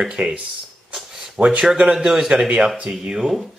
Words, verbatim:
case. What you're going to do is going to be up to you.